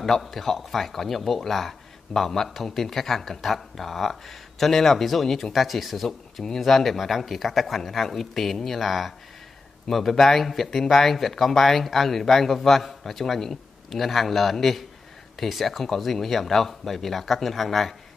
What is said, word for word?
động thì họ phải có nhiệm vụ là bảo mật thông tin khách hàng cẩn thận đó. Cho nên là ví dụ như chúng ta chỉ sử dụng chứng minh nhân dân để mà đăng ký các tài khoản ngân hàng uy tín như là em bê Bank, Vietinbank, Vietcombank, Agribank vân vân. Nói chung là những ngân hàng lớn đi thì sẽ không có gì nguy hiểm đâu, bởi vì là các ngân hàng này